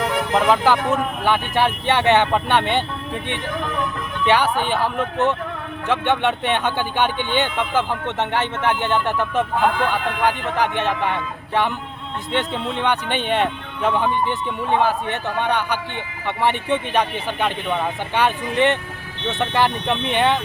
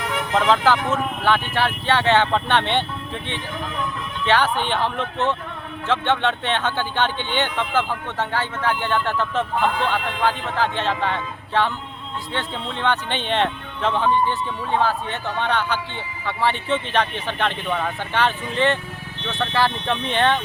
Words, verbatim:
बर्बरतापूर्ण लाठीचार्ज किया गया है पटना में, क्योंकि इतिहास से ही हम लोग को जब जब लड़ते हैं हक अधिकार के लिए तब तब हमको दंगाई बता दिया जाता है, तब तब हमको आतंकवादी बता दिया जाता है। क्या हम इस देश के मूल निवासी नहीं है? जब हम इस देश के मूल निवासी है तो हमारा हक की हकमारी क्यों की जाती है सरकार के द्वारा? सरकार सुन ले, जो सरकार निकम्मी है